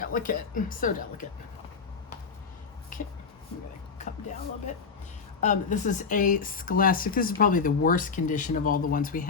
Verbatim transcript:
Delicate, so delicate. Okay, I'm gonna come down a little bit. Um, this is a Scholastic. This is probably the worst condition of all the ones we have.